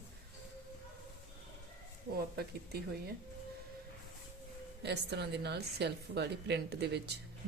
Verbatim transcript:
ਉਹ ਆਪਾਂ ਕੀਤੀ ਹੋਈ ਹੈ। ਇਸ ਤਰ੍ਹਾਂ ਦੇ ਨਾਲ ਸੈਲਫ ਵਾਲੀ ਪ੍ਰਿੰਟ ਦੇ ਵਿੱਚ